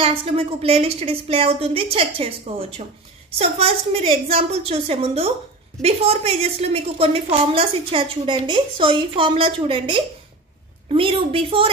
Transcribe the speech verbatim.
Last లో మీకు playlist display అవుతుంది, చెక్ చేసుకోవచ్చు. సో ఫస్ట్ మీరు ఎగ్జాంపుల్ చూసే ముందు బిఫోర్ పేజెస్ లో మీకు కొన్ని ఫార్ములాస్ ఇచ్చారు చూడండి. సో ఈ ఫార్ములా చూడండి, మీరు బిఫోర్